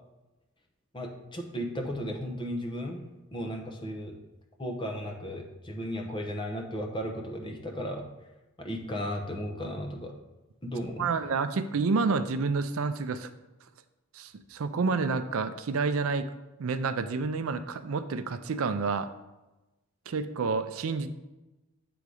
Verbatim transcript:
まあ、ちょっと言ったことで本当に自分、もうなんかそういう後悔もなく自分にはこれじゃないなって分かることができたから、まあ、いいかなって思うかなとか、どう思う？そうなんだ。結構今の自分のスタンスがそ、そそこまでなんか嫌いじゃない、めなんか自分の今のか持ってる価値観が結構信じ